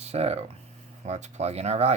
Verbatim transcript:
So let's plug in our value.